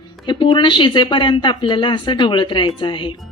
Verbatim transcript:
हे पूर्ण शिजेपर्यंत आपल्याला असं ढवळत राहायचं आहे.